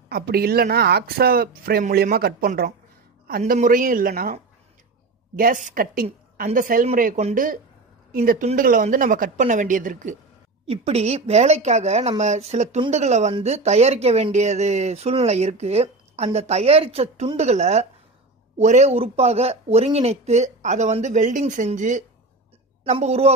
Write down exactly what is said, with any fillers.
அப்படி இல்லைன்னா hacksaw frame மூலமா கட் பண்ணுறோம். அந்த முறையும் இல்லைன்னா கேஸ் கட்டிங் அந்த செயல்முறையை கொண்டு இந்த துண்டுகளை வந்து நம்ம கட் பண்ண வேண்டியது இருக்குது. இப்படி வேலைக்காக நம்ம சில துண்டுகளை வந்து தயாரிக்க வேண்டியது சூழ்நிலை இருக்குது. அந்த தயாரித்த துண்டுகளை ஒரே உறுப்பாக ஒருங்கிணைத்து அதை வந்து வெல்டிங் செஞ்சு நம்ம உருவா